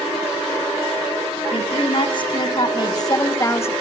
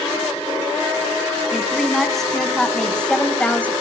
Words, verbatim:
In three months, Kennecott made seven thousand